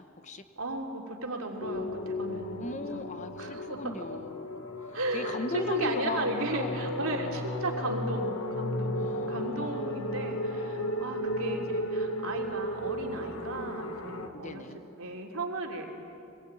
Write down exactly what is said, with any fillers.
혹시? 아, 볼 때마다 울어요. 그때 가면. 어머, 아 슬프군요. 되게 감동적이 아니라 이게 네, 진짜 감동, 감동, 감동인데 아 그게 이제 아이가 어린 아이가 이제 네네. 어렸을 때 형아를